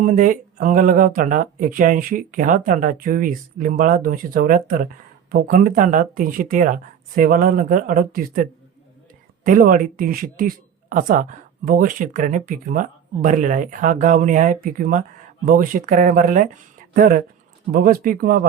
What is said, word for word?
मध्ये अंगलगाव तांडा एकशे ऐंशी, केहाळ तांडा चोवीस, लिंबाळा दोनशे चौऱ्याहत्तर, पोखंडी तांडा तीनशे तेरा, सेवालाल नगर अडतीस तर तेलवाडी तीनशे तीस असा बोगस शेतकऱ्याने पीक विमा भरलेला आहे. हा गावनिहाय पीक विमा बोगस शेतकऱ्याने भरलेला आहे. तर बोगस पीक विमा